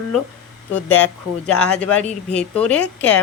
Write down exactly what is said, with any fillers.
করলো। তো দেখো জাহাজ বাড়ির ভেতরে কেমন